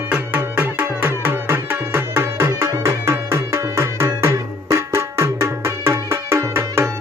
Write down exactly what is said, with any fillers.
(no speech)